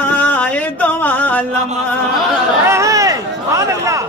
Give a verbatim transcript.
आए दो आलम।